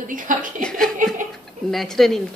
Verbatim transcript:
दिखा के नेचुरल